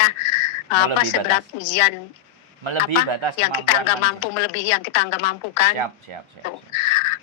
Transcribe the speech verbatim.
apa seberat batas. ujian melebihi apa batas yang kita nggak mampu melebihi yang kita nggak mampu kan. Siap, siap, siap, siap.